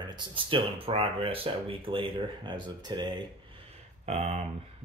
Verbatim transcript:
It's still in progress a week later as of today. Um,